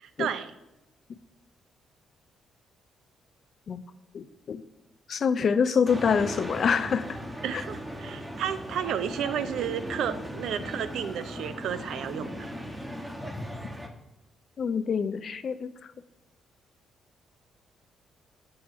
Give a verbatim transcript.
对。上学的时候都带了什么呀？它它有一些会是课那个特定的学科才要用的。特定的学科。